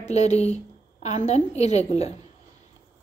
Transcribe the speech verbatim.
capillary and then irregular.